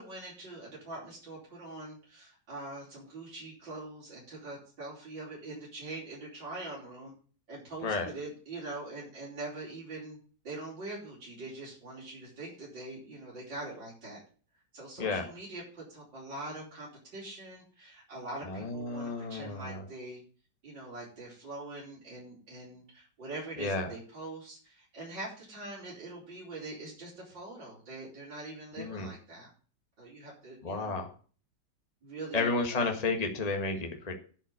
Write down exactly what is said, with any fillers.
Went into a department store, put on, uh, some Gucci clothes, and took a selfie of it in the change in the try-on room and Right. posted it, you know, and and never even they don't wear Gucci, they just wanted you to think that they, you know, they got it like that. So Yeah. social media puts up a lot of competition, a lot of people wanna pretend like Ah. they, you know, like they're flowing in in whatever it is that Yeah. they post, and half the time it it'll be where they it's just a photo, they they're not even living Mhm. like that. So you have to, you know Wow. really, Everyone's trying to um fake it till they make it, pretty